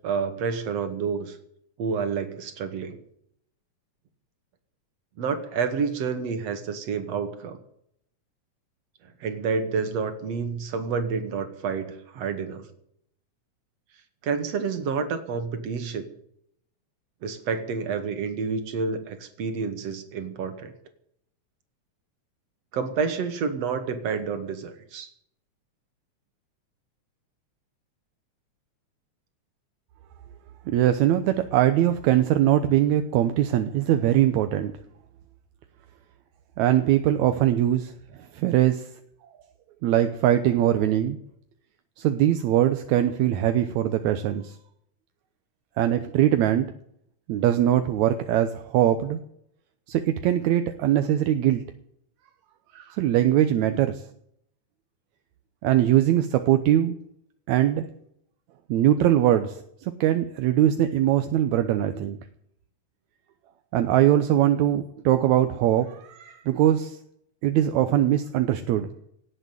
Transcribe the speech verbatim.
uh, pressure on those who are like struggling. Not every journey has the same outcome, and that does not mean someone did not fight hard enough. Cancer is not a competition. Respecting every individual experience is important. Compassion should not depend on results. Yes, you know that idea of cancer not being a competition is a very important. And people often use phrase like fighting or winning. So these words can feel heavy for the patients. And if treatment does not work as hoped, so it can create unnecessary guilt. So language matters, and using supportive and neutral words so can reduce the emotional burden, I think. And I also want to talk about hope because it is often misunderstood.